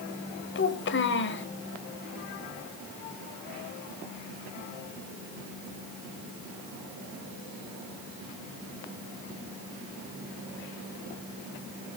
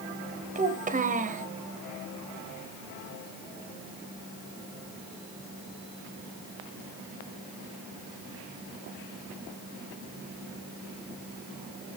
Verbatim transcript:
Pupa.